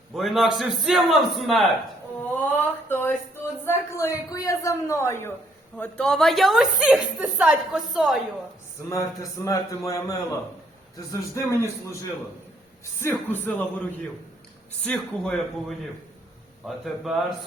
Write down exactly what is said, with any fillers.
Бо інакше всім вам смерть! О, хтось тут закликує за мною. Готова я усіх стисать косою. Смерти, смерти, моя мила, ти завжди мені служила. Всіх кусила ворогів, всіх, кого я повелів. А тепер